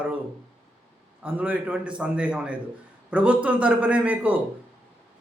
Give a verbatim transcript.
అందులో ఎటువంటి సందేహం లేదు. ప్రభుత్వం తరపునే మీకు